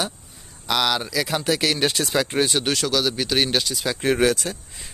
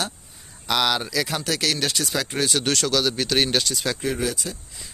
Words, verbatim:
আর এখান থেকে industries factory রয়েছে, দুইশো গজের ভিতরে ইন্ডাস্ট্রিজ ফ্যাক্টরি রয়েছে।